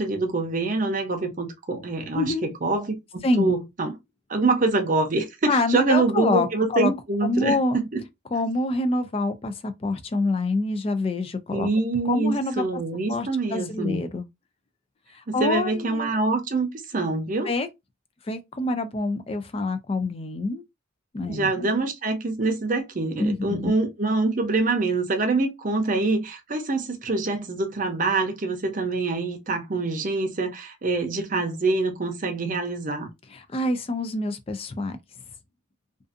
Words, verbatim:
ali do governo, né, gov ponto com, eh, eu acho que Uhum. é gov Sim. ponto não, alguma coisa gov. Ah, mas Joga eu no Google coloco, que eu você coloco encontra. como como renovar o passaporte online e já vejo, coloco como renovar Isso, isso passaporte mesmo. brasileiro. Você vai ver que é Olha. uma ótima opção, viu. Vê, vê como era bom eu falar com alguém, né. Já damos cheques nesse daqui, um Uhum. um uma um problema a menos. Agora me conta aí, quais são esses projetos do trabalho que você também aí está com urgência, eh, de fazer e não consegue realizar? Ai, são os meus pessoais.